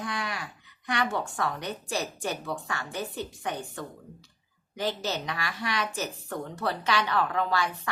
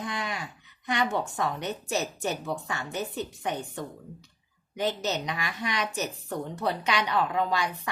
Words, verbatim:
ห้า ห้าบวกสองได้เจ็ด เจ็ดบวกสามได้สิบใส่ศูนย์เลขเด่นนะคะห้า เจ็ด ศูนย์ผลการออกรางวัล